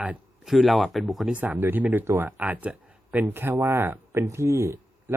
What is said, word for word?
อาจคือเราอ่ะเป็นบุคคลที่สามโดยที่ไม่รู้ตัวอาจจะเป็นแค่ว่าเป็นที่